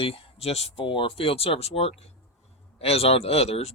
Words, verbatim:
just for field service work, as are the others.